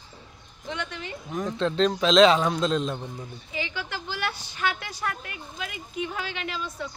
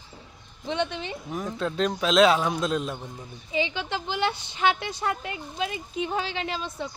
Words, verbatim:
बोला तुम्हें একটা ডিম পেলে আলহামদুলিল্লাহ বললো নি এই কথা বলার সাথে সাথে একবারে কিভাবে গানি আমার চোখ